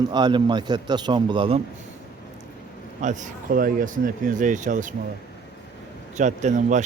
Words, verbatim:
Alim Market'te son bulalım. Hadi kolay gelsin, hepinize iyi çalışmalar. Caddenin baş